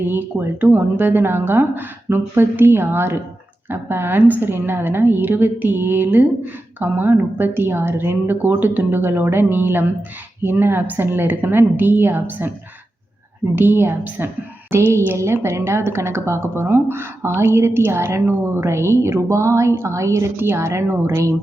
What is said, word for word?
Equal to ஒன்பது நாங்க முப்பத்தி ஆறு. அப்போ ஆன்சர் என்ன ஆகுதுன்னா இருபத்தி ஏழு கமா முப்பத்தி ஆறு ரெண்டு கோட்டு துண்டுகளோட நீளம் என்ன ஆப்ஷனில் இருக்குன்னா டி ஆப்ஷன். D option. அதே இயல்ல இப்போ ரெண்டாவது கணக்கு பார்க்க போகிறோம். ஆயிரத்தி அறநூறை ரூபாய் ஆயிரத்தி அறநூறை